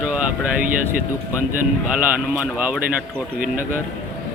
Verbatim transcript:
આપણે આવી ગયા છીએ દુઃખ ભંજન બાલા હનુમાન વાવડીના ઠોઠ વિરનગર।